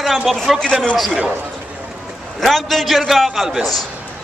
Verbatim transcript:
რამბობს, რომ კიდე მეუშვირებ. რამდენჯერ გააყალბეს.